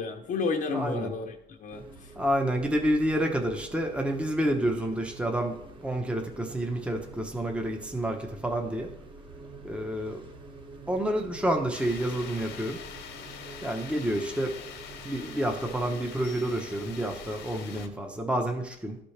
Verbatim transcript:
Yani full oynarım Aynen. bu arada oraya falan. Aynen, gidebildiği yere kadar işte. Hani biz belirliyoruz onu da, işte adam on kere tıklasın, yirmi kere tıklasın, ona göre gitsin markete falan diye. Ee, onları şu anda şey yazılımını yapıyorum. Yani geliyor işte bir, bir hafta falan bir projeyle uğraşıyorum. Bir hafta, on gün en fazla. Bazen üç gün.